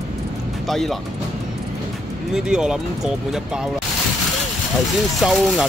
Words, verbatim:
低能。咁呢啲我諗個半一包啦。頭先收銀